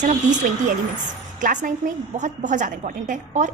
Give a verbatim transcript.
of these twenty elements class ninth में बहुत बहुत ज़्यादा इंपॉर्टेंट है और